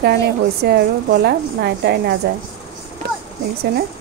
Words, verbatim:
কাৰণে হৈছে আৰু বলা নাই তাই নাযায় দেখিছেনে